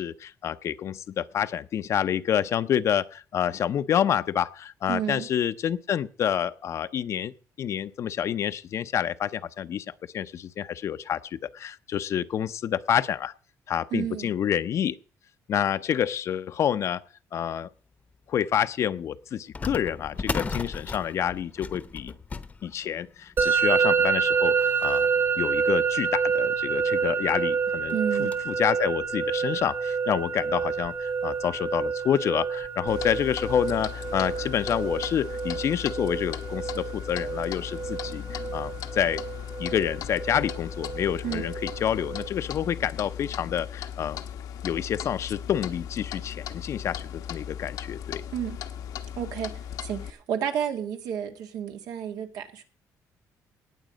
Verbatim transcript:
呃，给公司的发展定下了一个相对的，呃，小目标嘛，对吧？呃，但嗯。是真正的，呃，一年一年这么小一年时间下来，发现好像理想和现实之间还是有差距的。就是公司的发展啊，它并不尽嗯。如人意。那这个时候呢，呃，会发现我自己个人啊，这个精神上的压力就会比以前只需要上班的时候，呃，有一个巨大的这个这个压力，可能附嗯。附加在我自己的身上，让我感到好像，呃，遭受到了挫折。然后在这个时候呢，呃，基本上我是已经是作为这个公司的负责人了，又是自己，呃，在一个人在家里工作，没有什么人嗯。可以交流。那这个时候会感到非常的，呃，有一些丧失动力继续前进下去的这么一个感觉，对。嗯，OK，行，我大概理解就是你现在一个感受。